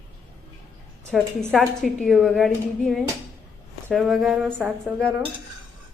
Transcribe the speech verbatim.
છ થી સાત સીટીઓ વગાડી દીધી મેં. છ વગારો, સાત વગારો.